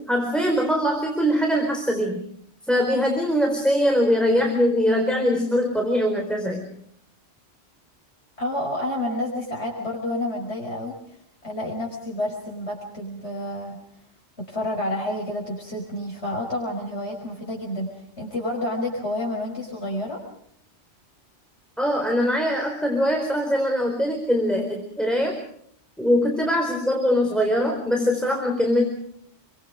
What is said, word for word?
حرفيا بطلع فيه كل حاجه انا حاسه بيها، فبيهديني نفسيا وبيريحني وبيرجعني للشعور الطبيعي وهكذا يعني. اه اه انا من الناس دي ساعات برضو وانا متضايقه قوي الاقي نفسي برسم، بكتب، آه، بتفرج على حاجه كده تبسطني. فاه طبعا الهوايات مفيده جدا. انتي برضو عندك هوايه من وانتي صغيره؟ اه انا معايا اكتر هوايه بصراحه زي ما انا قلت لك ال- القرايه، وكنت بعزف برضه وانا صغيره، بس بصراحه ما كملت